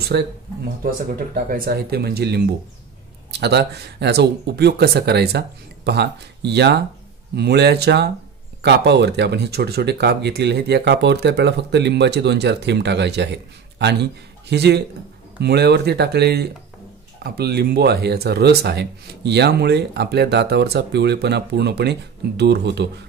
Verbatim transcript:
दुसरा एक महत्त्वाचा घटक टाकायचा आहे ते म्हणजे लिंबू। आता याचा उपयोग कसा करायचा पहा, या मुळ्याच्या कापावरती आपण हे छोटे छोटे काप घेतलेले आहेत, या कापावरती आपल्याला फक्त लिंबाचे दोन चार थेंब टाकायचे आहेत आणि हे जे मुळ्यावरती टाकलेले आपलं लिंबू आहे याचा रस आहे, यामुळे आपल्या दातावरचा पिवळेपणा पूर्णपणे दूर होतो।